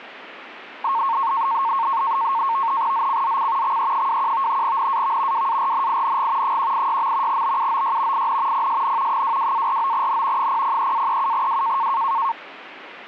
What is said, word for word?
(no speech)